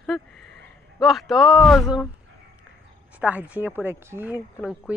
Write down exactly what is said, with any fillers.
Gostoso. Tardinha por aqui, tranquilo.